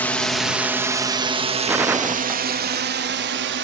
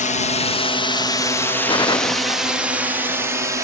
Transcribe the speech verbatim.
(no speech)